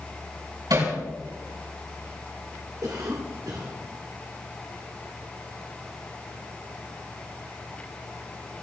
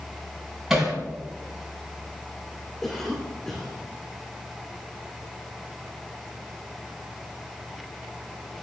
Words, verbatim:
(no speech)